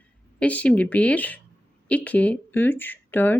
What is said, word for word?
Ve şimdi bir, iki, üç, dört,